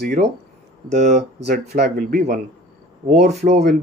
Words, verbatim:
zero, the Z flag will be one. Overflow will